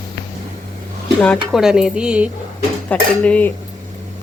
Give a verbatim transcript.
నాటుకోడి అనేది కట్టెలు